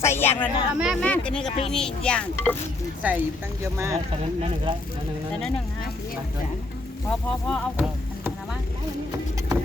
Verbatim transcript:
ใส่อย่างละนะแม่แม่กันนี่กับพี่นี่อย่างใส่ตั้งเยอะมากใส่นั่นหนึ่งก็ได้นั่นหนึ่งนั่นหนึ่งฮะพอพอพอเอาไปทำมา